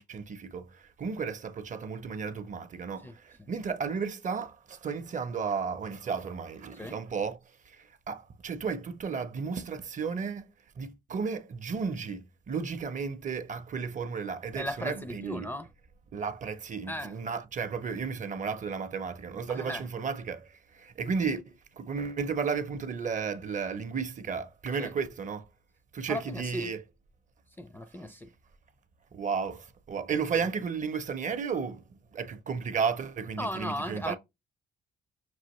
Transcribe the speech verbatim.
scientifico, comunque resta approcciata molto in maniera dogmatica, no? Sì, sì. Mentre all'università sto iniziando a... ho iniziato ormai okay. da un po', a, cioè tu hai tutta la dimostrazione di come giungi logicamente a quelle formule là. Ed e l'apprezzi di più, no? L'apprezzi, eh. una, cioè proprio io mi sono innamorato della matematica, nonostante eh. faccio informatica, e quindi mentre parlavi appunto del, della linguistica, più o meno sì. è questo, no? Tu cerchi di... Sì. sì, alla fine sì. Wow, wow. E lo fai anche con le lingue straniere o è più complicato e quindi no, ti limiti no, più in